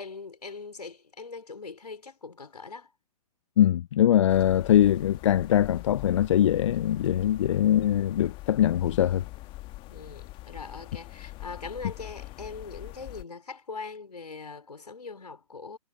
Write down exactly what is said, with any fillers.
Em em sẽ em đang chuẩn bị thi chắc cũng cỡ cỡ đó. Ừ, nếu mà thi càng cao càng tốt thì nó sẽ dễ dễ dễ được chấp nhận hồ sơ hơn. Ừ, rồi ok. À, cảm ơn anh cho em những cái nhìn là khách quan về cuộc sống du học của